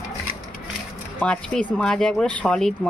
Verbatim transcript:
পাঁচ পিস মাছ একবারে সলিড